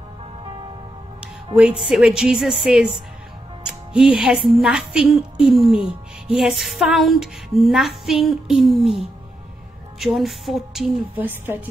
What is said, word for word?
where, it's, where Jesus says, he has nothing in me. He has found nothing in me. John fourteen verse thirty.